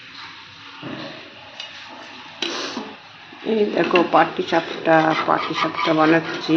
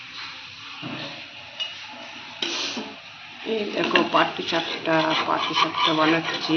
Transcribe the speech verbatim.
এই দেখো পাটি সাপটা পাটি সাপটা বানাচ্ছি।